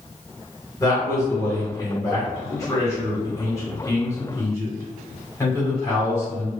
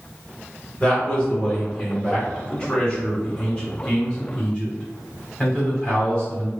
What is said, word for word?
That was the way he came back to the treasure of the ancient kings of Egypt and to the palace of an